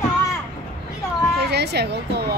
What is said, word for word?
佢想寫嗰個喎。